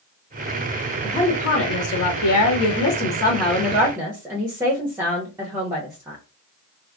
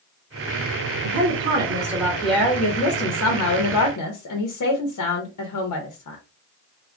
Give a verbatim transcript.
Depend upon it, Mister Lapierre, you've missed him somehow in the darkness, and he's safe and sound at home by this time."